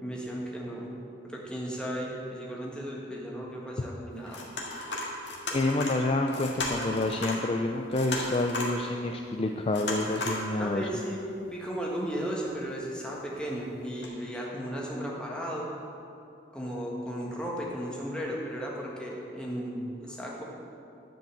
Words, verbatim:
Y me decían que no, pero quién sabe, pues igualmente eso pues, ya no volvió a pasar ni nada. Mínimo no se dan cuenta cuando lo hacían, pero yo nunca he visto algo inexplicable, algo así Una vez miedoso. sí vi como algo miedoso, pero eso estaba pequeño y veía como una sombra parado, como con ropa y con un sombrero, pero era porque en, estaba co-